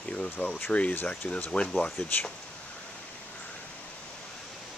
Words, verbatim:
even with all the trees acting as a wind blockage.